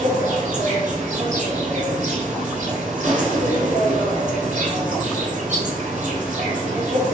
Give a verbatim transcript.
(no speech)